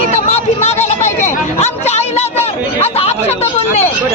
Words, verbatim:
माफी मागायला पाहिजे. आमच्या आईला जर आता अपशब्द बोलले